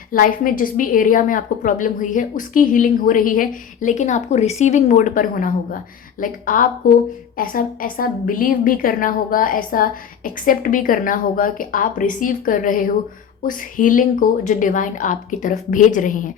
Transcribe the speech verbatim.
Life में जिस भी एरिया में आपको प्रॉब्लम हुई है उसकी हीलिंग हो रही है, लेकिन आपको रिसीविंग मोड पर होना होगा। लाइक like, आपको ऐसा ऐसा बिलीव भी करना होगा, ऐसा एक्सेप्ट भी करना होगा कि आप रिसीव कर रहे हो उस हीलिंग को जो डिवाइन आपकी तरफ भेज रहे हैं।